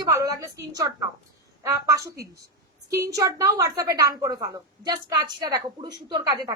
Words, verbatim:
ভালো লাগলে স্ক্রিনশট নাও, পাঁচশো তিরিশ স্ক্রিনশট নাও, হোয়াটসঅ্যাপে ডান করে ফেলো। জাস্ট কাজটা দেখো, পুরো সুতোর কাজে থাকে।